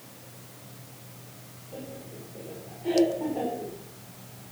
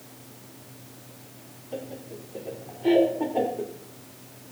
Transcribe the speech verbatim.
(no speech)